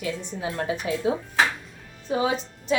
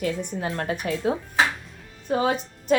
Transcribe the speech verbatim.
చేసేసింది అనమాట చైతు. సో